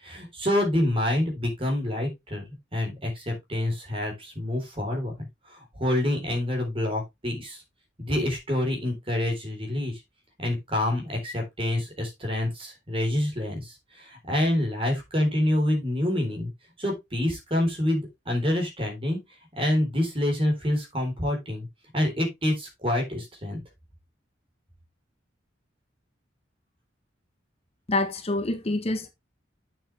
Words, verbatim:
So the mind become lighter and acceptance helps move forward. Holding anger block peace. The story encourage release and calm acceptance strengthens resilience and life continue with new meaning. So peace comes with understanding and this lesson feels comforting and it is quite strength. That's true. It teaches